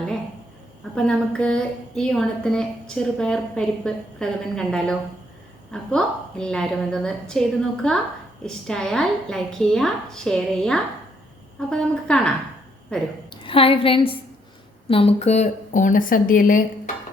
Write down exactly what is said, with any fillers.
അല്ലേ? അപ്പോൾ നമുക്ക് ഈ ഓണത്തിന് ചെറുപയർ പരിപ്പ് പ്രഥമൻ കണ്ടാലോ? അപ്പോൾ എല്ലാവരും ഇതൊന്ന് ചെയ്ത് നോക്കുക. ഇഷ്ടമായാൽ ലൈക്ക് ചെയ്യുക, ഷെയർ ചെയ്യുക. അപ്പോൾ നമുക്ക് കാണാം. വരൂ. ഹായ് ഫ്രണ്ട്സ്, നമുക്ക് ഓണസദ്യയിൽ